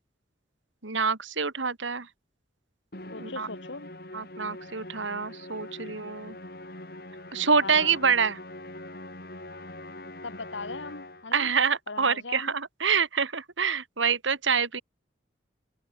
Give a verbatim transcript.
नाक से उठाता है। सोचो नाक। सोचो। नाक नाक से उठाया, सोच रही हूँ। छोटा है कि हाँ, बड़ा है? सब बता दें हम, है ना? और और हार क्या। जाएं। वही तो, चाय पी।